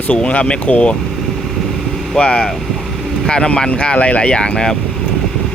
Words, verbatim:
สูงครับแมคโครว่าค่าน้ำมันค่าอะไรหลายอย่างนะครับ